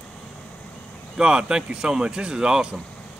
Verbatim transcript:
God, thank you so much. This is awesome.